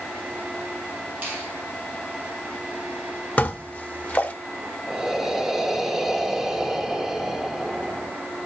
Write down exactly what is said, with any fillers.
(no speech)